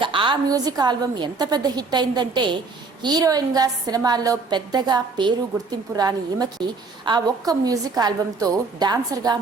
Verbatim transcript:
ఆ music album ఎంత పెద్ద హిట్ అయిందంటే హీరోయిన్గా సినిమాల్లో పెద్దగా పేరు గుర్తింపు రాని ఈమెకి ఆ ఒక్క మ్యూజిక్ ఆల్బంతో డాన్సర్గా